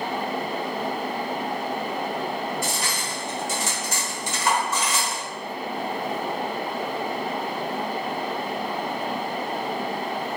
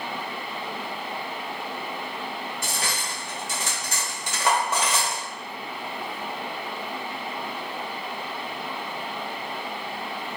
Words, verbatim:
(no speech)